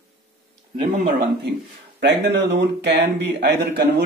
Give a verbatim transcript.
Remember one thing, pregnenolone can be either converted